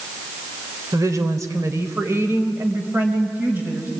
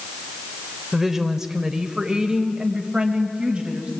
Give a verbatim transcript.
The Vigilance Committee for Aiding and Befriending Fugitives